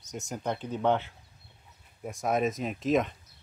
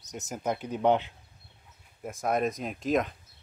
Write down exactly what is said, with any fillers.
Você sentar aqui debaixo dessa áreazinha aqui, ó.